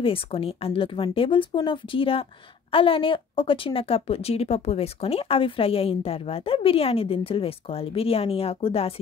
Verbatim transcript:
వేసుకొని అందులోకి one table spoon of జీరా అలానే ఒక చిన్న కప్పు జీడిపప్పు వేసుకొని అవి ఫ్రై అయిన తర్వాత బిర్యానీ దినుసులు వేసుకోవాలి. బిర్యానీ ఆకు, దాసి